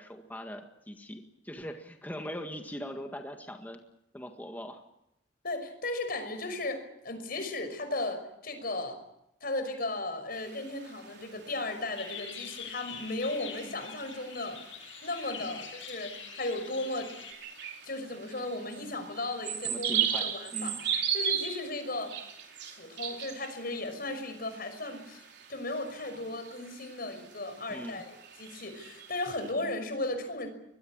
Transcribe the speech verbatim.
首发的机器，就是可能没有预期当中大家抢的那么火爆。对，但是感觉就是，呃，即使它的这个它的这个呃任天堂的这个第二代的这个机器，它没有我们想象中的那么的，就是它有多么，就是怎么说呢，我们意想不到的一些功能的玩法。嗯、就是即使是一个普通，就是它其实也算是一个还算就没有太多更新的一个二代机器，嗯、但是很多人是为了冲着